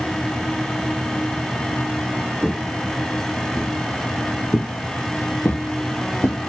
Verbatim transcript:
(no speech)